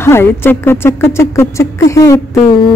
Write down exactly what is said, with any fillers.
हाय चक चक चक चक है तू।